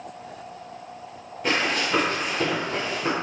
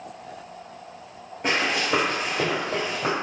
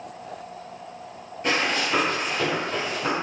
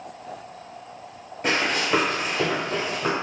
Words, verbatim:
(no speech)